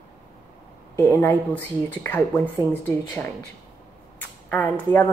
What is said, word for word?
it enables you to cope when things do change. And the other